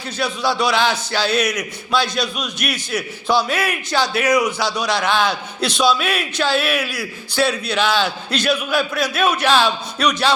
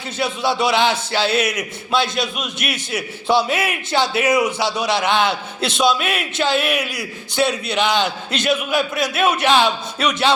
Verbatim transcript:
que Jesus adorasse a ele, mas Jesus disse: somente a Deus adorarás, e somente a ele servirás. E Jesus repreendeu o diabo, e o diabo